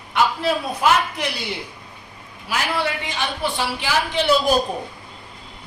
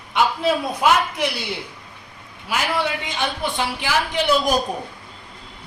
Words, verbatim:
अपने मुफाद के लिए माइनॉरिटी अल्पसंख्यक के लोगों को